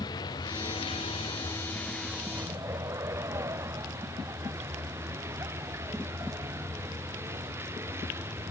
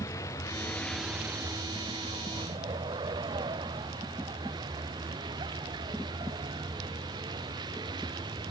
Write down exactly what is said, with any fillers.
(no speech)